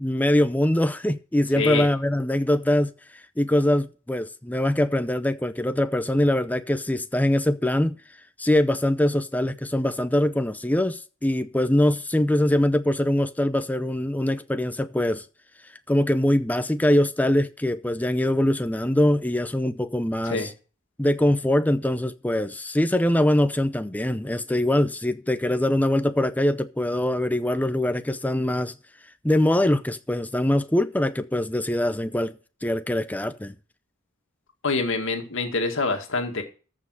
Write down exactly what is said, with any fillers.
medio mundo y siempre van a Sí, haber anécdotas y cosas pues nuevas que aprender de cualquier otra persona y la verdad que si estás en ese plan, sí hay bastantes hostales que son bastante reconocidos y pues no simple y sencillamente por ser un hostal va a ser un- una experiencia pues como que muy básica. Hay hostales que pues ya han ido evolucionando y ya son un poco sí. más de confort, entonces pues sí sería una buena opción también. Este igual, si te quieres dar una vuelta por acá, yo te puedo averiguar los lugares que están más de moda y los que pues están más cool para que pues decidas en cuál quieres quedarte. Oye, me, me, me interesa bastante.